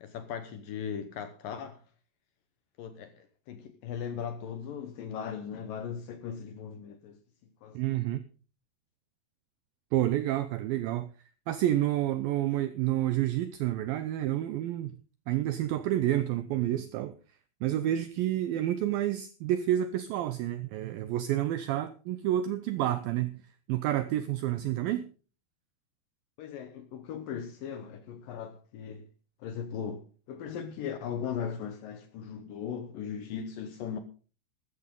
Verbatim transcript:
essa parte de catar, pô, é- tem que relembrar todos os. Tem vários, né? Várias sequências de movimento. Eu esqueci quase tudo. Uhum. Pô, legal, cara, legal. Assim, no, no, moi- no jiu-jitsu, na verdade, né? Eu, não- eu não- ainda assim tô aprendendo, tô no começo e tal. Mas eu vejo que é muito mais defesa pessoal, assim, né? É, é você não deixar com que o outro te bata, né? No karatê funciona assim também? Pois é, o que eu percebo é que o karatê, por exemplo, eu percebo que algumas artes marciais, tipo o judô, o jiu-jitsu, eles são